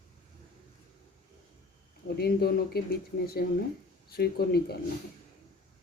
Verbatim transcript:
और इन दोनों के बीच में से हमें सुई को निकालना है।